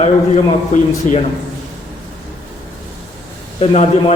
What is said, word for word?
പ്രായോഗികമാക്കുകയും ചെയ്യണം എന്നാദ്യമായി